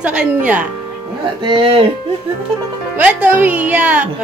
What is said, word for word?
sa kanya. Ate! Ba't umiiyak?